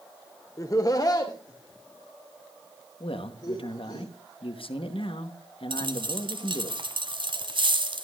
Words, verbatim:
Well, returned I, you've seen it now, and I'm the boy that can do it.